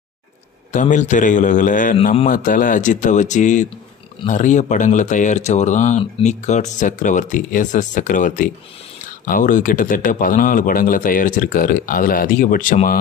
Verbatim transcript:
தமிழ் திரையுலகில் நம்ம தலை அஜித்தை வச்சு நிறைய படங்களை தயாரித்தவர் தான் நிக்காட் சக்கரவர்த்தி, எஸ் எஸ் சக்கரவர்த்தி. அவர் கிட்டத்தட்ட பதினாலு படங்களை தயாரிச்சிருக்காரு. அதில் அதிகபட்சமாக